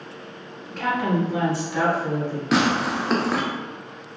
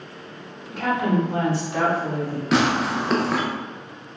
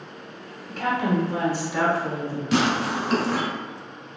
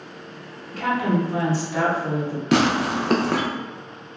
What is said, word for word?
The captain glanced doubtfully at the